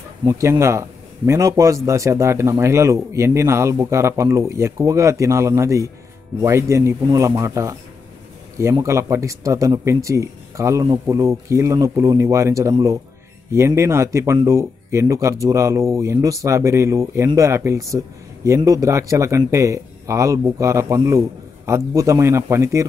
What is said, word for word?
ముఖ్యంగా మెనోపాజ్ దశ దాటిన మహిళలు ఎండిన ఆల్బుకారా పండ్లు ఎక్కువగా తినాలన్నది వైద్య నిపుణుల మాట. ఎముకల పటిష్టతను పెంచి కాళ్ళ నొప్పులు, కీళ్ళ నొప్పులు నివారించడంలో ఎండిన అత్తిపండు, ఎండు ఖర్జూరాలు, ఎండు స్ట్రాబెర్రీలు, ఎండు యాపిల్స్, ఎండు ద్రాక్షల కంటే ఆల్బుకారా పండ్లు అద్భుతమైన పనితీరు